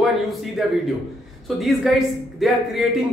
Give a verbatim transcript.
and you see the video. So these guys, they are creating